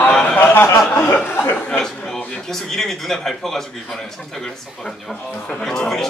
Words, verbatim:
그래가지고 예, 계속 이름이 눈에 밟혀가지고 이번에 선택을 했었거든요. 두 분이